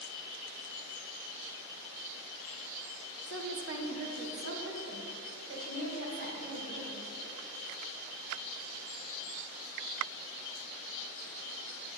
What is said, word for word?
So these funny birds so quickly that you nearly upset the game.